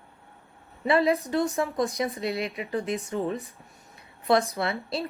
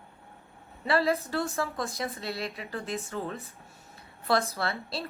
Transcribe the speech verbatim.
Now let's do some questions related to these rules. First one, in